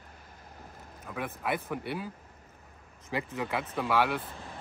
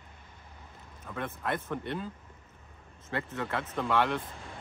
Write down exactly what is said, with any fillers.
Aber das Eis von innen schmeckt wie so ein ganz normales